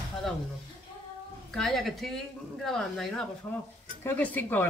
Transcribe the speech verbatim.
cada uno. Calla, que estoy grabando, Ainhoa, por favor. Creo que es cinco horas.